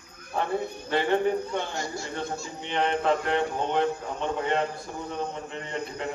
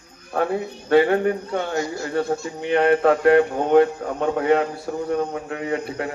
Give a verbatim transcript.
आणि दैनंदिन याच्यासाठी मी आहे, तात्या, भाऊ आहेत, अमर भैया, आम्ही सर्वजण मंडळी या ठिकाणी